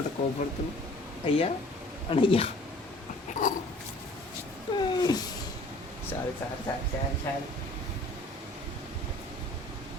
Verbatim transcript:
కోపడుతున్నావు అయ్యా అనయ్యా. Sorry sorry sorry sorry sorry